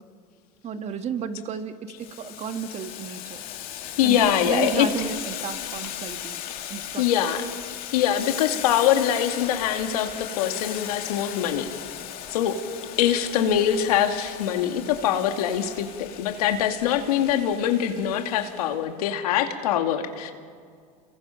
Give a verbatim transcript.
on origin, but because we, it's eco- economical in nature, and Yeah, yeah. very It largely impact on society and Yeah, structure. yeah, because power lies in the hands of the person who has more money. So if the males have money, the power lies with them. But that does not mean that women did not have power. They had power.